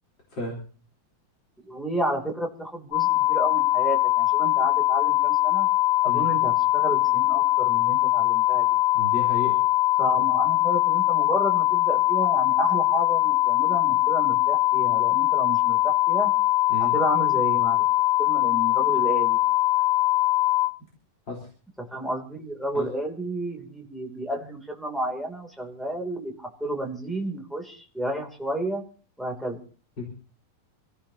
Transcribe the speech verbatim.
ف وهي على فكرة بتاخد جزء كبير قوي من حياتك. يعني شوف انت قاعد تتعلم كام سنة، اظن انت مم. هتشتغل سنين اكتر من اللي انت اتعلمتها دي. دي حقيقة. فانا شايف ان انت مجرد ما تبدأ فيها، يعني احلى حاجة انك تعملها انك تبقى مرتاح فيها، لان انت لو مش مرتاح فيها مم. هتبقى عامل زي معلش في الكلمة، لان الرجل الآلي. حصل. انت فاهم قصدي؟ الرجل حصل. الآلي بي- بي- بيقدم خدمة معينة وشغال، بيتحط له بنزين، يخش يريح شوية وهكذا. مم.